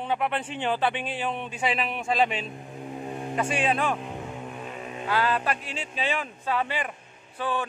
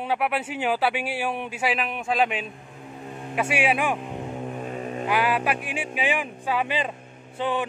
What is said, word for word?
Kung napapansin nyo, tabingi yung design ng salamin kasi ano, uh, tag-init ngayon, summer. So